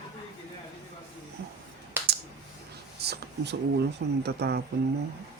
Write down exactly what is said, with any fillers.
Sa ulo ko, tatapon mo.